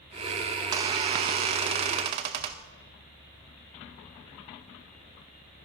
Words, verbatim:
(no speech)